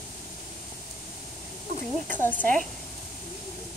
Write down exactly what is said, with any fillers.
I'll bring it closer.